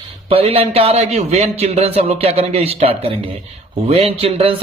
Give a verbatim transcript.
पहली लाइन क्या आ रहा है कि व्हेन चिल्ड्रन से हम लोग क्या करेंगे, स्टार्ट करेंगे। When children